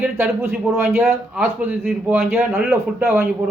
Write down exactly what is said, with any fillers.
தடுப்பூசி போடுவாங்க, ஆஸ்பத்திரி தூக்கிட்டு போவாங்க, நல்ல ஃபுட்டாக வாங்கி போடுவாங்க.